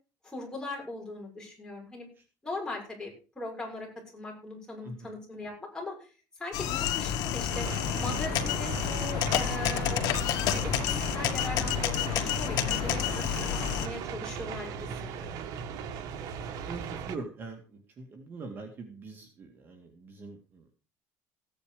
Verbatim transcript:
kurgular olduğunu düşünüyorum. Hani, normal tabii programlara katılmak, bunun Hı tanım hı. tanıtımını yapmak ama sanki bunun dışında da, işte, magazinin bu, eee, etkisinden yararlandığını düşünüyor ve kendilerini de tanıtmaya çalışıyorlar gibi hissediyorum. Katılıyorum. Yani, çünkü bilmiyorum belki biz, eee, yani, bizim, ımm